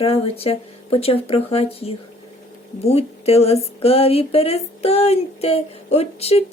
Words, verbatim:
Правиця почав прохати їх. Будьте ласкаві, перестаньте, отче